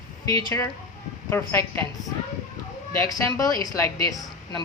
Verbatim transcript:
future perfect tense. The example is like this. Number